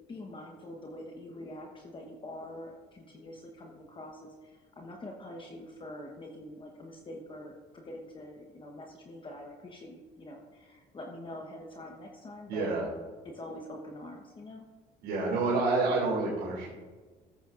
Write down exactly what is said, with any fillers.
being mindful of the way that you react so that you are continuously coming across as, I'm not going to punish you for making like a mistake or forgetting to, you know, message me, but I appreciate, you know, let me know ahead of time next time. But yeah. It's always open arms, you know? Yeah, no, and I, I don't really punish